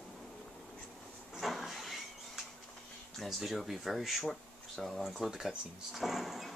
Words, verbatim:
And this video will be very short, so I'll include the cutscenes too.